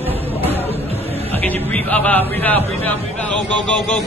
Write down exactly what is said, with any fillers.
Okay, you breathe up, uh, breathe out, breathe out, breathe out. Go, go, go, go.